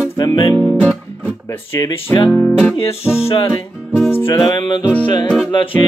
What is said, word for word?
Mem, mem. Bez ciebie świat jest szary. Sprzedałem duszę dla ciebie.